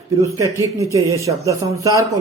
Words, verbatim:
फिर उसके ठीक नीचे ये शब्द संसार को